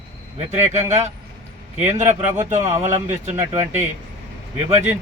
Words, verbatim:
వ్యతిరేకంగా కేంద్ర ప్రభుత్వం అవలంబిస్తున్నటువంటి విభజించ